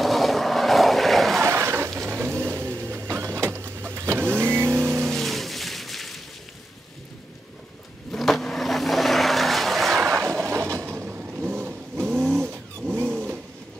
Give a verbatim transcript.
(no speech)